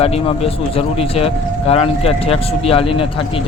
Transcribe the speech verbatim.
ગાડીમાં બેસવું જરૂરી છે, કારણ કે ઠેક સુધી હાલીને થાકી